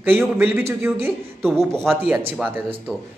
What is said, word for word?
कईयों को मिल भी चुकी होगी, तो वो बहुत ही अच्छी बात है दोस्तों।